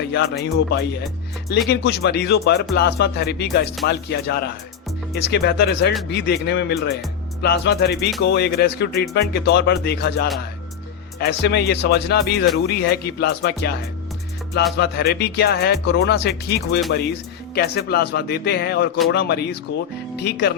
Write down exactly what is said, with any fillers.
तैयार नहीं हो पाई है, लेकिन कुछ मरीजों पर प्लाज्मा थेरेपी का इस्तेमाल किया जा रहा है। इसके बेहतर रिजल्ट भी देखने में मिल रहे हैं। प्लाज्मा थेरेपी को एक रेस्क्यू ट्रीटमेंट के तौर पर देखा जा रहा है। ऐसे में ये समझना भी जरूरी है कि प्लाज्मा क्या है, प्लाज्मा थेरेपी क्या है, कोरोना से ठीक हुए मरीज कैसे प्लाज्मा देते हैं और कोरोना मरीज को ठीक करने